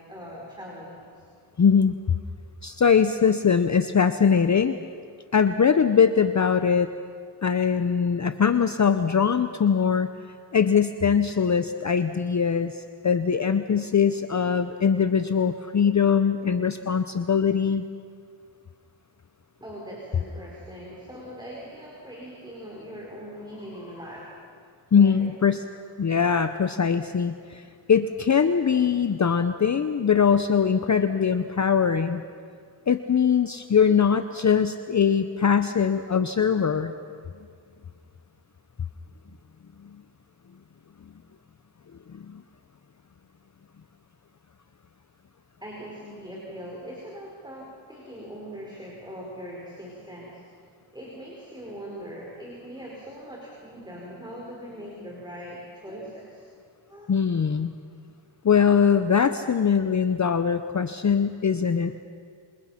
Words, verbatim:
uh, challenges. Stoicism is fascinating. I've read a bit about it and I found myself drawn to more existentialist ideas, uh, the emphasis of individual freedom and responsibility. Oh, that's interesting. So the idea of creating your own meaning in life, right? Mhm, pres- yeah, precisely. It can be daunting, but also incredibly empowering. It means you're not just a passive observer. I can see appeal. It's about uh, taking ownership of your existence. It makes you wonder if we have so much freedom, how do we make the right choices? Hmm. Well, that's the million dollar question, isn't it?